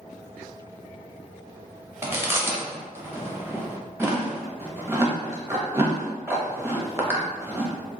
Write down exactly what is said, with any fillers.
(no speech)